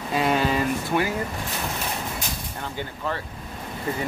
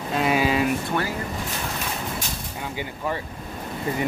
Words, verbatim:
and twentieth, and I'm getting a cart.